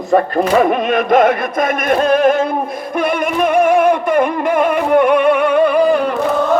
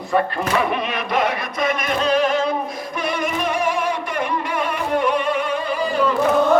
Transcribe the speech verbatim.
जखमन में दाग चले हैं